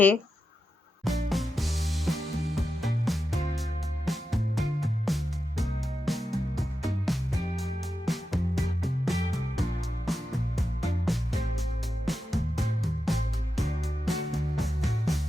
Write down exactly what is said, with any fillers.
(no speech)